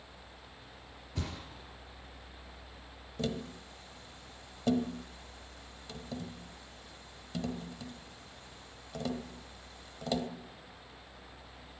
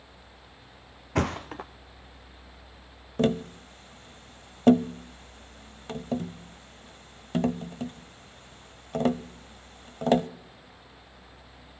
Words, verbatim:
(no speech)